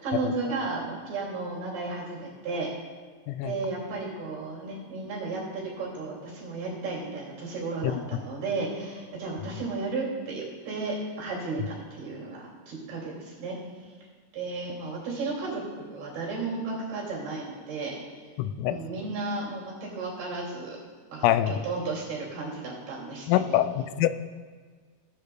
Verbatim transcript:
彼女があのピアノを習い始めて、はいはい。で、やっぱりこうね、みんながやってることを私もやりたいみたいな年頃だったやった。ので、じゃあ私もやるって言って始めたっていうのがきっかけですね。で、まあ、私の家族は誰も音楽家じゃないので、うん、みんなもう全く分からず、あの、きょはいはい。とんとしてる感じだったんですけなんか、ど。